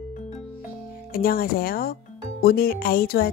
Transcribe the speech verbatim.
안녕하세요. 오늘 아이 좋아